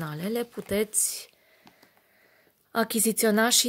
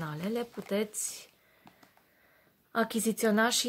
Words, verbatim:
Le puteți achiziționa și